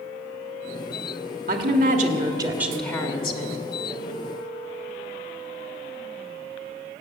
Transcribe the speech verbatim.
I can imagine your objection to Harriet Smith.